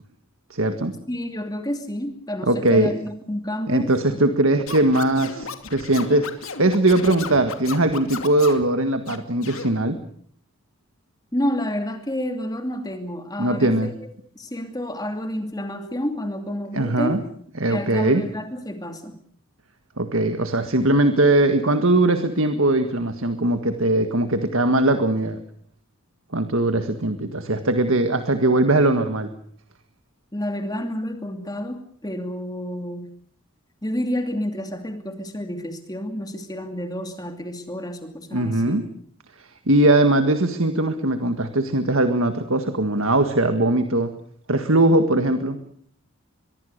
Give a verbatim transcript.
¿cierto? Sí, yo creo que sí. A no ser Ok, que haya un campus. entonces tú crees que más te sientes, eso te iba a preguntar, ¿tienes algún tipo de dolor en la parte intestinal? No, la verdad es que dolor no tengo. A No tienes. veces siento algo de inflamación cuando como gluten Ajá, eh, y ok, al cabo del rato se pasa. ok, o sea, simplemente, ¿y cuánto dura ese tiempo de inflamación? Como que te, como que te cae mal la comida. ¿Cuánto dura ese tiempito? Así hasta que te, hasta que vuelves a lo normal. La verdad no lo he contado, pero yo diría que mientras hace el proceso de digestión, no sé si eran de dos a tres horas o cosas así. Ujú. Y además de esos síntomas que me contaste, ¿sientes alguna otra cosa como náusea, vómito, reflujo, por ejemplo?